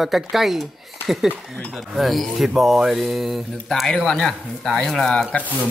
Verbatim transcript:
Cay cay. Đây, thịt bò này thì nướng tái đấy các bạn nhá, nướng tái hoặc là cắt vừa